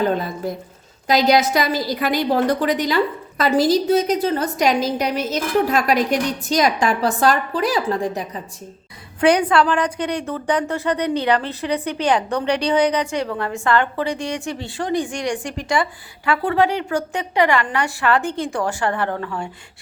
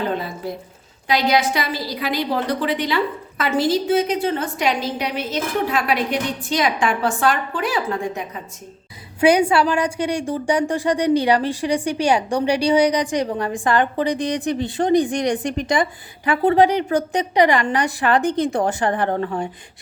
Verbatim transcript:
ভালো লাগবে। তাই গ্যাসটা আমি এখানেই বন্ধ করে দিলাম আর মিনিট দুয়েকের জন্য স্ট্যান্ডিং টাইমে একটু ঢাকা রেখে দিচ্ছি আর তারপর সার্ভ করে আপনাদের দেখাচ্ছি। ফ্রেন্ডস, আমার আজকের এই দুর্দান্ত স্বাদের নিরামিষ রেসিপি একদম রেডি হয়ে গেছে এবং আমি সার্ভ করে দিয়েছি। ভীষণ ইজি রেসিপিটা, ঠাকুরবাড়ির প্রত্যেকটা রান্নার স্বাদই কিন্তু অসাধারণ হয়।